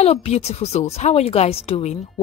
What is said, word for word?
Hello beautiful souls, how are you guys doing?